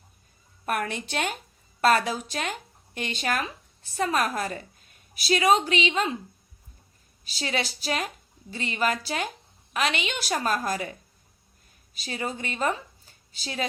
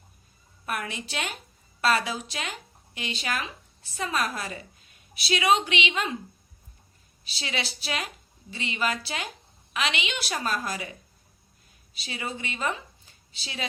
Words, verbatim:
पाणिच पादौ च येषां समाहार। शिरोग्रीवं शिरश्च ग्रीवा च अनयोः समाहार। शिरोग्रीवं शिर